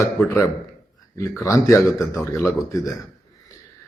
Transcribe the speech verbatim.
ಹಾಕ್ಬಿಟ್ರೆ ಇಲ್ಲಿ ಕ್ರಾಂತಿ ಆಗುತ್ತೆ ಅಂತ ಅವ್ರಿಗೆಲ್ಲ ಗೊತ್ತಿದೆ.